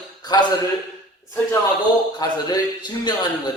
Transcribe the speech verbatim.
가설을 설정하고 가설을 증명하는 것.